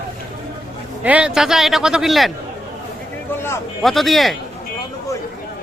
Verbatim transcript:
এ চাচা এটা কত কিনলেন? কত দিয়ে?